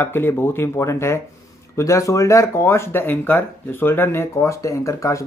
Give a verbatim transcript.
आपके लिए बहुत ही इंपॉर्टेंट है। तो the shoulder cost the anchor, जो शोल्डर ने कॉस्ट द एंकर कास्ट